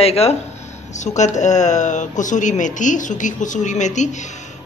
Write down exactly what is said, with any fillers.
आएगा सूखा कसूरी मेथी, सूखी कसूरी मेथी